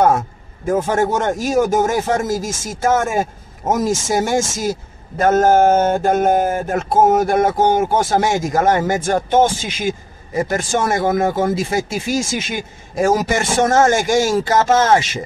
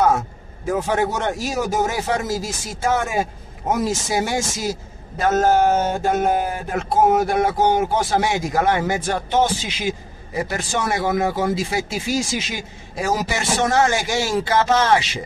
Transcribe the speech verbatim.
Ah, devo fare cura, io dovrei farmi visitare ogni sei mesi dal, dal, dal, dalla cosa medica, là in mezzo a tossici e persone con, con difetti fisici e un personale che è incapace.